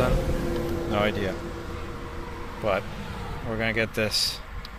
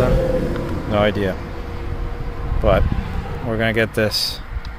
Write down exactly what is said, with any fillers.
No idea. But we're gonna get this